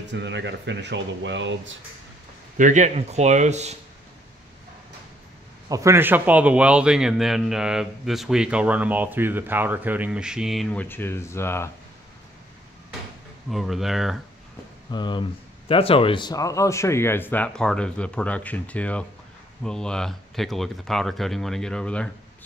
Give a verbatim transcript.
And then I got to finish all the welds. They're getting close. I'll finish up all the welding, and then uh, this week I'll run them all through the powder coating machine, which is uh, over there. Um, that's always, I'll, I'll show you guys that part of the production too. We'll uh, take a look at the powder coating when I get over there.